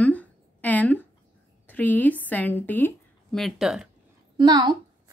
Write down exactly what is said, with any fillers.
N three centimetre. Now